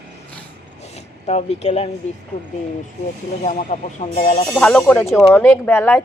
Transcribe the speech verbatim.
তাও বিকেলে আমি বিস্কুট দিয়ে শুয়েছিল জামা কাপড় সন্ধ্যাবেলা ভালো করেছে অনেক বেলায়